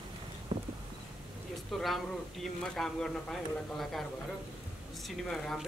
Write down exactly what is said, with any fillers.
यस्तो राम्रो टिममा काम गर्न पाएँ एउटा कलाकार भएर सिनेमा राम्रो